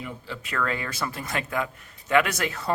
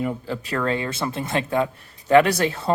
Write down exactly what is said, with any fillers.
you know, a puree or something like that. That is a home